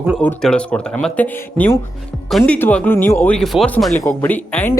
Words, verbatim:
ಅವರು ತಿಳಿಸ್ಕೊಡ್ತಾರೆ. ಮತ್ತು ನೀವು ಖಂಡಿತವಾಗ್ಲೂ ನೀವು ಅವರಿಗೆ ಫೋರ್ಸ್ ಮಾಡ್ಲಿಕ್ಕೆ ಹೋಗ್ಬೇಡಿ. ಆ್ಯಂಡ್